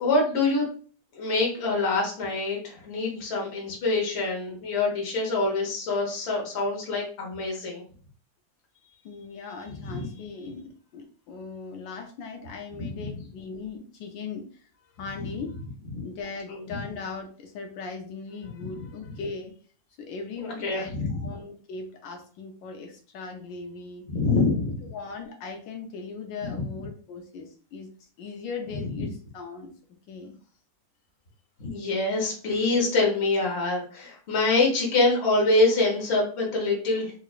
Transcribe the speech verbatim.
What do you make uh, last night? Need some inspiration? Your dishes always so, so sounds like amazing. Mm, Yeah, Jhansi. Oh, last night I made a creamy chicken handi that turned out surprisingly good. Okay, so everyone Okay. at home kept asking for extra gravy. If you want, I can tell you the whole process. It's easier than it sounds. Okay. Yes, please tell me. Uh, my chicken always ends up with a little